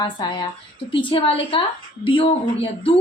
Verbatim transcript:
पास आया तो पीछे वाले का वियोग हो गया, दूर